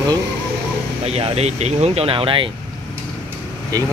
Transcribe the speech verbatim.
Hướng bây giờ đi chuyển hướng chỗ nào đây? Chuyển hướng